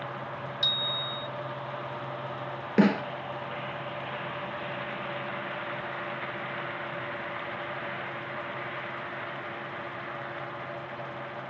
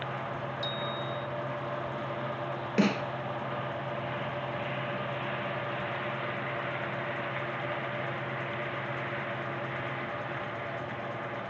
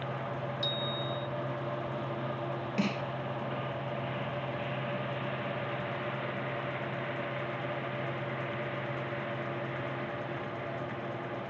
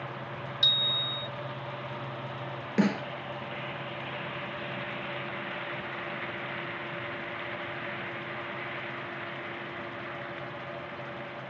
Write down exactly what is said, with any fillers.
(no speech)